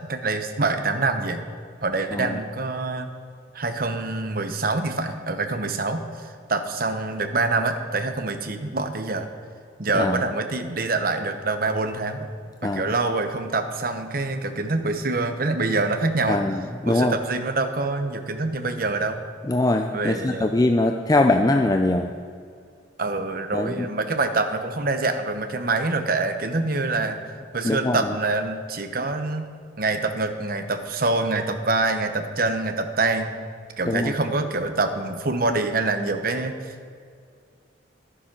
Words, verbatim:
cách đây bảy tám năm gì ạ. Hồi đấy Ồ. đang có hai không một sáu thì phải, ở hai không một sáu tập xong được ba năm á, tới hai không một chín bỏ tới giờ. Giờ bắt À, đầu mới đi, đi dạo lại được đâu ba bốn tháng. Và à, kiểu lâu rồi không tập, xong cái kiểu kiến thức hồi xưa với lại bây giờ nó khác nhau á. à, Hồi đúng xưa rồi, tập gym nó đâu có nhiều kiến thức như bây giờ đâu. đúng rồi. Ngày xưa Về tập gym nó theo bản năng là nhiều. ờ Đấy, rồi mấy cái bài tập nó cũng không đa dạng, rồi mấy cái máy, rồi cả kiến thức như là hồi đúng xưa tập rồi, là chỉ có ngày tập ngực, ngày tập xôi, ngày tập vai, ngày tập chân, ngày tập tay, kiểu đúng thế, chứ rồi. không có kiểu tập full body hay là nhiều cái